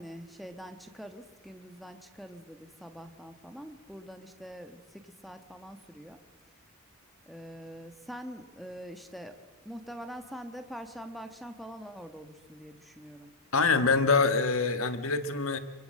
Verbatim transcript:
Hani şeyden çıkarız, gündüzden çıkarız dedik sabahtan falan. Buradan işte sekiz saat falan sürüyor. Ee, sen e, işte muhtemelen sen de Perşembe akşam falan orada olursun diye düşünüyorum. Aynen ben daha e, yani biletimi